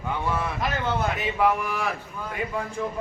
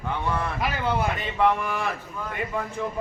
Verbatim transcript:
बावन साडे बावन त्रेपन्न चोपन्न